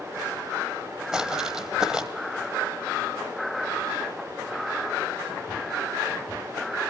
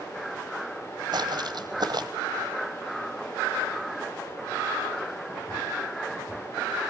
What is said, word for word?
(no speech)